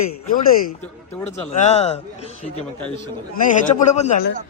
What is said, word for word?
एवढे तेवढं झालं. ठीक आहे, मग काय विषय नाही. ह्याच्या पुढे पण झालं.